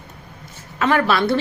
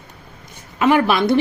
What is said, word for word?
আমার বান্ধবী